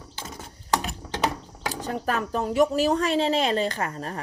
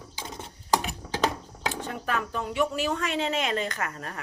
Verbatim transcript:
ช่างตามต้องยกนิ้วให้แน่ๆเลยค่ะนะคะ